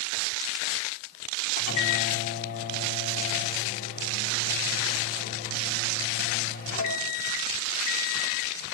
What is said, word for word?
(no speech)